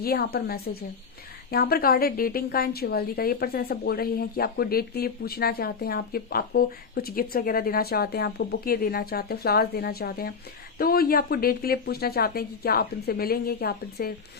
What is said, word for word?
ये यहाँ पर मैसेज है, यहाँ पर कार्ड है डेटिंग का एंड शिवल्री का। ये पर्सन ऐसा बोल रहे हैं कि आपको डेट के लिए पूछना चाहते हैं, आपके आपको कुछ गिफ्ट्स वगैरह देना चाहते हैं, आपको बुके देना चाहते हैं, फ्लावर्स देना चाहते हैं। तो ये आपको डेट के लिए पूछना चाहते हैं कि क्या आप इनसे मिलेंगे, क्या आप इनसे